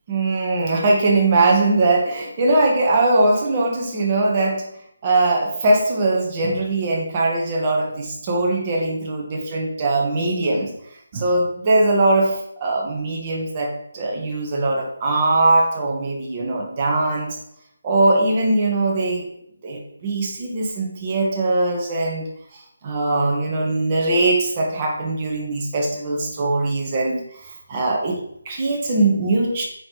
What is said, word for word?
Hmm, I can imagine that. You know, I, can, I also notice, you know, that uh, festivals generally encourage a lot of the storytelling through different uh, mediums. So there's a lot of uh, mediums that uh, use a lot of art or maybe, you know, dance or even, you know, they, they we see this in theaters and, uh, you know, narrates that happen during these festival stories and uh, it creates a new